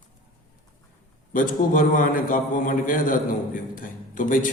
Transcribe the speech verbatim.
બચકું ભરવા અને કાપવા માટે કયા દાંતનો ઉપયોગ થાય? તો ભાઈ